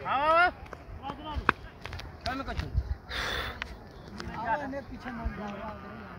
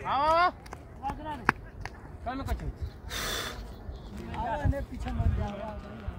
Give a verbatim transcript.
आओ कम कर पीछे